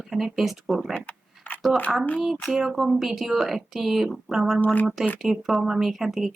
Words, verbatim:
এখানে পেস্ট করবেন। তো আমি যেরকম ভিডিও একটি আমার মন মতো একটি ফর্ম আমি এখান থেকে